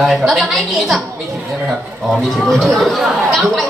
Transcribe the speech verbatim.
ได้ครับเราจะให้เกียรติมีถึงใช่ไหมครับอ๋อมีถึงมีถึง